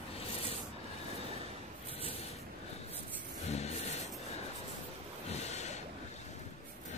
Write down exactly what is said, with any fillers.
(no speech)